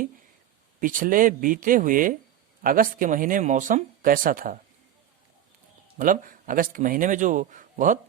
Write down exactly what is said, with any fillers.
पिछले बीते हुए अगस्त के महीने में मौसम कैसा था। मतलब अगस्त के महीने में जो बहुत